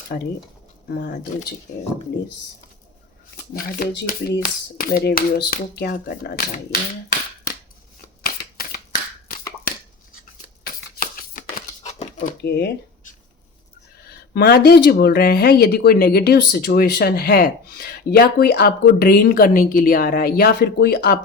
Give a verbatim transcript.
अरे महादेव जी के please, Mahadev ji please मेरे व्यूअर्स को क्या करना चाहिए। ओके, महादेव जी बोल रहे हैं यदि कोई नेगेटिव सिचुएशन है या कोई आपको ड्रेन करने के लिए आ रहा है या फिर कोई आप